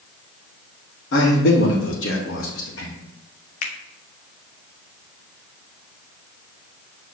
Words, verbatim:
I have been one of those jaguars, Mister Payne.